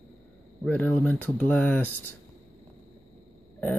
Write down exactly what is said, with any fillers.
Red Elemental Blast.